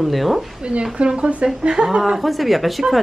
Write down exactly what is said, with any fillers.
없네요. 왜냐면 그런 컨셉. 아, 컨셉이 약간 시크한.